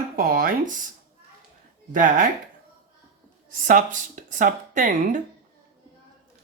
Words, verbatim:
points that subst- subtend